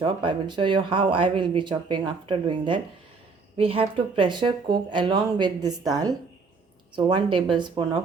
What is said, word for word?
chop. I will show you how I will be chopping after doing that. We have to pressure cook along with this dal. So one tablespoon of